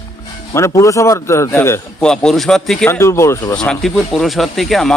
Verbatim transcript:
মানে পুরসভার থেকে পৌরসভার থেকে শান্তিপুর পৌরসভা শান্তিপুর পৌরসভার থেকে